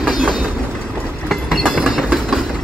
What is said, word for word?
(no speech)